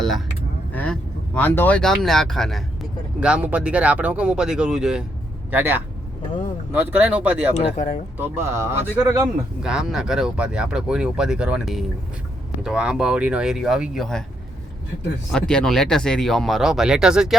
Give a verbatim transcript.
હે વાંધો હોય ગામ ને આખા ને ગામ ઉપાધિ કરે આપણે શું કેમ ઉપાધિ કરવું જોઈએ જાડ્યા નો જ કરાય ને ઉપાધિ આપણે તો ઉપાધિ કરે ગામ ને ગામ ના કરે ઉપાધિ આપણે કોઈની ઉપાધિ કરવાની તો આંબાવડીનો એરિયો આવી ગયો હે અત્યારનો લેટેસ્ટ એરિયો અમારો લેટેસ્ટ જ